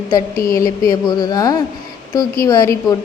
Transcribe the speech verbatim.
தட்டி எழுப்பிய போது தான் தூக்கி வாரி போட்டு